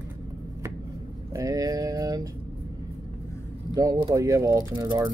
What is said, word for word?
And don't look like you have alternate R